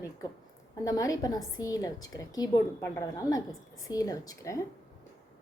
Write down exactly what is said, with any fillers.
நிற்கும். அந்த மாதிரி இப்போ நான் சியில் வச்சுக்கிறேன். கீபோர்டு பண்ணுறதுனால நான் இப்போ சியில் வச்சுக்கிறேன்.